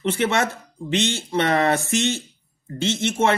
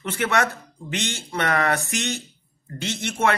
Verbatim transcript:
उसके बाद B C D E को